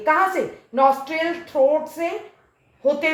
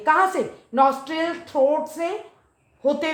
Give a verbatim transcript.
कहाँ से? Nostril, throat से होते